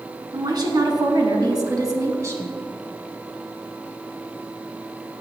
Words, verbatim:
Why should not a foreigner be as good as an Englishman?